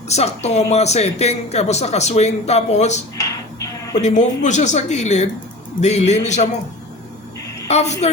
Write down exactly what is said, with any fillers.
sakto ang mga setting, tapos nakaswing, tapos pag i-move mo siya sa gilid, dilinisan mo. After